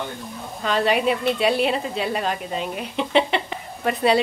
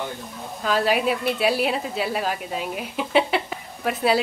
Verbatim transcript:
हाँ जाहिद ने अपनी जेल ली है ना, तो जेल लगा के जाएंगे। पर्सनैलिटी